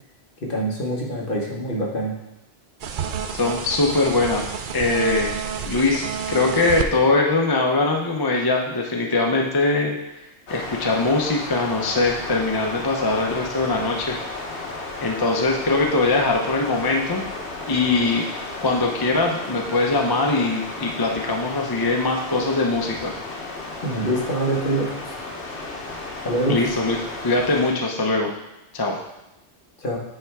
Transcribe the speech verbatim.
que también su música me pareció muy bacana. Son súper buenas. Eh, Luis, creo que todo eso me ha dado ganas como ella, definitivamente escuchar música, no sé, terminar de pasar el resto de la noche. Entonces creo que te voy a dejar por el momento y cuando quieras me puedes llamar y, y platicamos así de más cosas de música. Listo, hasta luego. Listo, Luis. Cuídate mucho, hasta luego. Chao. Chao.